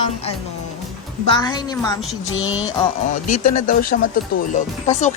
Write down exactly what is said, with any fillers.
Ang ano, bahay ni Ma'am Shijing. Oo, dito na daw siya matutulog. Pasok.